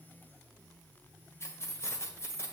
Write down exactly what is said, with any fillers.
(no speech)